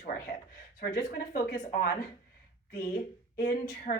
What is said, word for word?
to our hip. So we're just going to focus on the internal